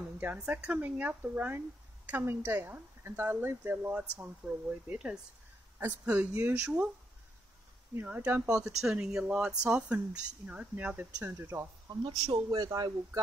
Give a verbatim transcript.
coming down. Is that coming out, the rain coming down? And they leave their lights on for a wee bit as, as per usual. You know, don't bother turning your lights off, and, you know, now they've turned it off. I'm not sure where they will go.